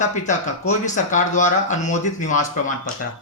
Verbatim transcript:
माता पिता का कोई भी सरकार द्वारा अनुमोदित निवास प्रमाण पत्र।